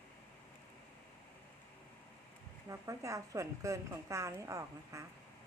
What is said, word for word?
เราก็จะเอาส่วนเกินของกาวนี้ออกนะคะ